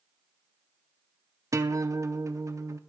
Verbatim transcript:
(no speech)